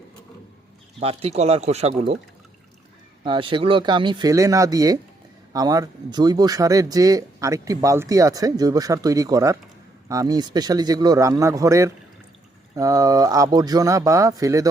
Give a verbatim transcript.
বাড়তি কলার খোসাগুলো সেগুলোকে আমি ফেলে না দিয়ে আমার জৈব সারের যে আরেকটি বালতি আছে জৈব সার তৈরি করার, আমি স্পেশালি যেগুলো রান্নাঘরের আবর্জনা বা ফেলে